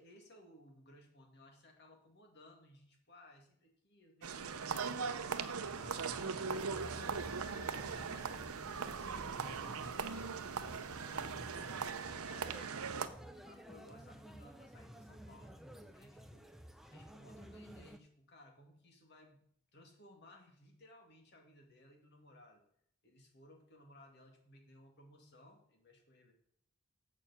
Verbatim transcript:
Esse é o, o grande ponto, né? Eu acho que você acaba acomodando de tipo, ah, é sempre aqui. Eu tipo, cara, como que isso vai transformar literalmente a vida dela e do namorado? Eles foram porque o namorado dela, tipo, meio que ganhou uma promoção, ele mexe com ele.